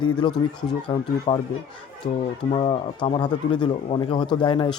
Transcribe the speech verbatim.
দিয়ে দিলেও তুমি খুঁজো, কারণ তুমি পারবে। তো তোমার তো আমার হাতে তুলে দিল, অনেকে হয়তো দেয় না এই